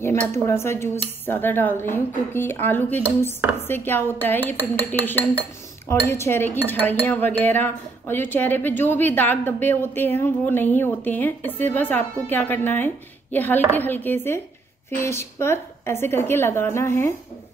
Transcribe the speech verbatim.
ये मैं थोड़ा सा जूस ज़्यादा डाल रही हूँ क्योंकि आलू के जूस से क्या होता है, ये पिगमेंटेशन और ये चेहरे की झाड़ियाँ वगैरह और जो चेहरे पे जो भी दाग धब्बे होते हैं वो नहीं होते हैं। इससे बस आपको क्या करना है, ये हल्के हल्के से फेस पर ऐसे करके लगाना है